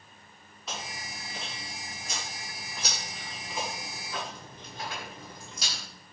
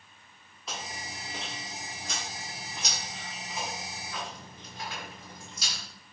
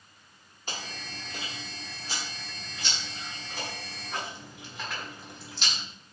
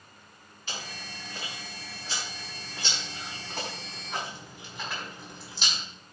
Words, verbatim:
(no speech)